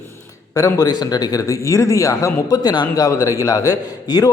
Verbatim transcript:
பெரம்பூரை சென்றடைகிறது. இறுதியாக முப்பத்தி நான்காவது ரயிலாக ஈரோடு